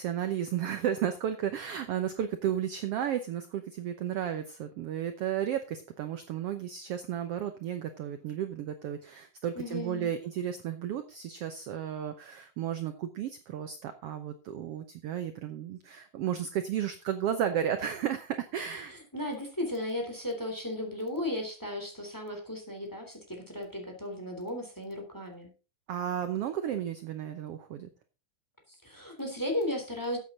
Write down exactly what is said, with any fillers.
профессионализм, то есть насколько, а, насколько ты увлечена этим, насколько тебе это нравится. Н это редкость, потому что многие сейчас, наоборот, не готовят, не любят готовить. Столько, тем Мгм. более, интересных блюд сейчас, э, можно купить просто, а вот у тебя я прям, можно сказать, вижу, что как глаза горят. Да, действительно, я-то всё это очень люблю. Я считаю, что самая вкусная еда всё-таки, которая приготовлена дома своими руками. А много времени у тебя на это уходит? Ну, в среднем я стараюсь